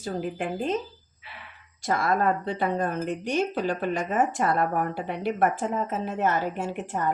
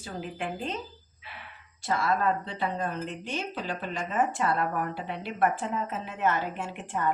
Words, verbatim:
ఉండిద్దండి. చాలా అద్భుతంగా ఉండిద్ది, పుల్ల పుల్లగా చాలా బాగుంటుందండి. బచ్చలాకు అన్నది ఆరోగ్యానికి చాలా